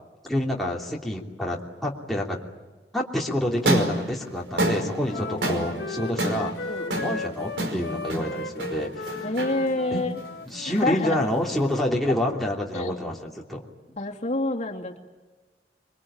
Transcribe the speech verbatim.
急になんか席から立ってなんか、立って仕事できるようななんかデスクがあったんで、そこにちょっとこう仕事したら、マジやのっていうなんか言われたりするんで、え、へえ。自由でいいんじゃないの仕事さえできればみたいな感じで思ってました、ずっと。あ、そうなんだ。